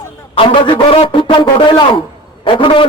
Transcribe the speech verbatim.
আমরা যে গণ অভ্যুত্থান ঘটাইলাম এখনো